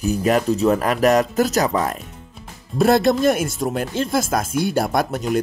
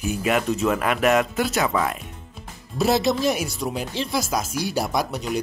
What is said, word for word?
hingga tujuan Anda tercapai. Beragamnya instrumen investasi dapat menyulitkan